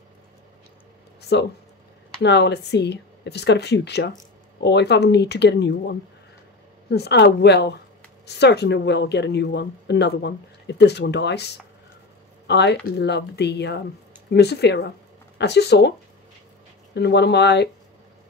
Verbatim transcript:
So now let's see if it's got a future, or if I will need to get a new one. Since I will, certainly will get a new one, another one, if this one dies. I love the um, Musifera, as you saw in one of my